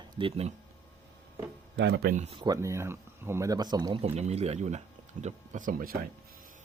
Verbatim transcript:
ลิตรหนึ่งได้มาเป็นขวดนี้นะครับผมไม่ได้ผสมเพราะผมยังมีเหลืออยู่นะผมจะผสมไปใช้